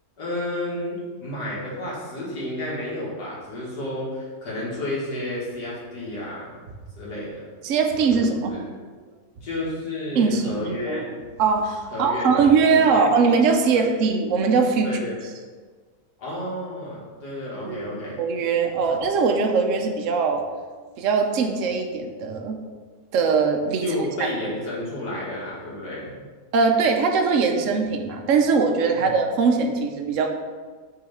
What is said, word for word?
嗯，买的话实体应该没有吧，只是说可能做一些 C F D 啊之类的，C F D 是什么？是就是定期合约，哦哦，合约合约哦，哦，你们叫 C F D，我们叫 对对对，futures 哦，对对，OK OK，合约哦，但是我觉得合约是比较比较进阶一点的的理财就被产品。衍生出来的啦，对不对？呃，对，它叫做衍生品嘛，但是我觉得它的风险其实比较